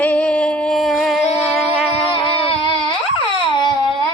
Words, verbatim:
birthday